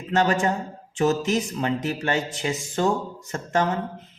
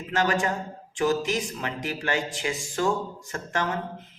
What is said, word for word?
कितना बचा, चौंतीस मल्टीप्लाई छः सौ सत्तावन,